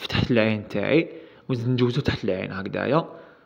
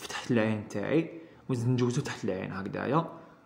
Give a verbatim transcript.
فتحت العين تاعي وندوزو تحت العين هكذايا